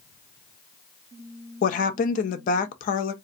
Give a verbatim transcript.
What happened in the back parlor?